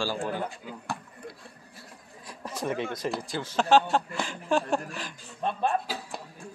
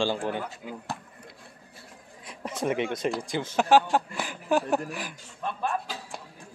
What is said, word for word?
Walang kunin. Lagay ko sa YouTube.